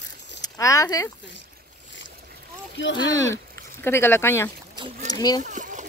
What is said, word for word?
Ah, sí. Mm, qué rica la caña. Miren.